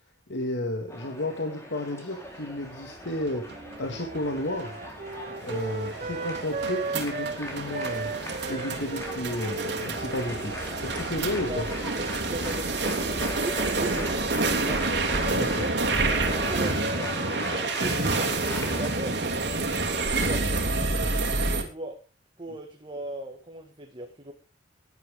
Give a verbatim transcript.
Et euh, j'avais entendu parler dire qu'il existait un chocolat noir euh, très concentré qui est de plus ou moins euh, évité qui est pas beaucoup. Est-ce que c'est vrai ou pas? Tu dois, pour, tu dois, comment je vais dire, tu dois